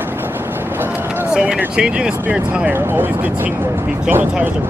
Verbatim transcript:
So when you're changing a spare tire, always get teamwork. These double tires are